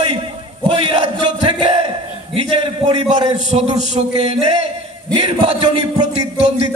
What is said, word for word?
ওই রাজ্য থেকে নিজের পরিবারের সদস্যকে এনে নির্বাচনী প্রতিদ্বন্দ্বিতা